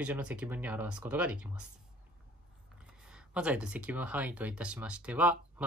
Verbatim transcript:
上の積分に表すことができます。まずは、えっと、積分範囲といたしましては、ま